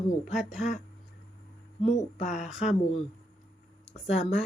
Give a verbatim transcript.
หูพัทธะมุปาฆามุงสามะ